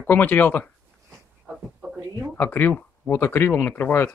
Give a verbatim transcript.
Какой материал-то? Акрил. Акрил. Вот акрилом накрывают